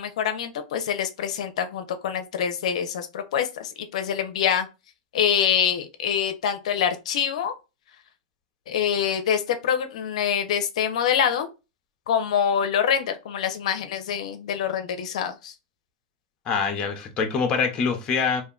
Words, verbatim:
mejoramiento, pues se les presenta junto con el tres de esas propuestas y pues se le envía eh, eh, tanto el archivo eh, de, este eh, de este modelado como los render, como las imágenes de, de los renderizados. Ah, ya, perfecto. Hay como para que los vea